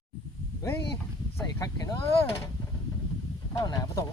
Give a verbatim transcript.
เฮ้ยใส่คักแค่เนาะข้าวหนาผสม